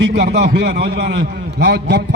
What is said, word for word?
ਕਰਦਾ ਹੋਇਆ ਨੌਜਵਾਨ ਲਓ ਜੱਫਾ